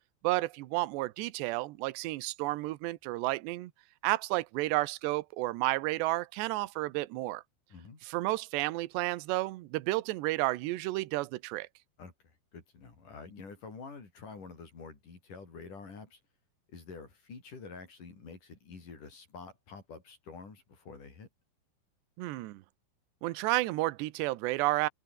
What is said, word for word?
But if you want more detail, like seeing storm movement or lightning, apps like RadarScope or MyRadar can offer a bit more. Hmm. For most family plans, though, the built in radar usually does the trick. Okay, good to know. Uh, you know, if I wanted to try one of those more detailed radar apps, is there a feature that actually makes it easier to spot pop-up storms before they hit? Hmm. When trying a more detailed radar app,